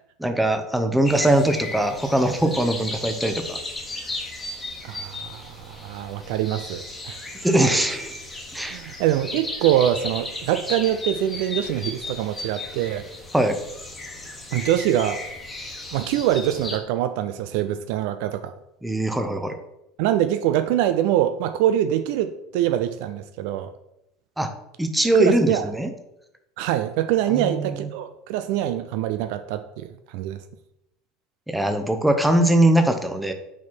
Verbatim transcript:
なんかあの文化祭の時とか他の高校の文化祭行ったりとか。ああ、わかります。でも結構その学科によって全然女子の比率とかも違って、はい、女子が、まあ、きゅう割女子の学科もあったんですよ、生物系の学科とか。えー、はいはいはい。なんで結構学内でも、まあ、交流できるといえばできたんですけど。あ、一応いるんですね。はい、学内にはいたけどクラスにはあんまりいなかったっていう感じですね。いや、あの僕は完全にいなかったので。